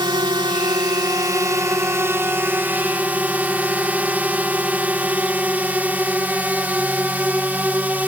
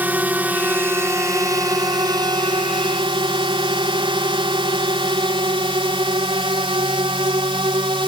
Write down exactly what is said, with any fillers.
(no speech)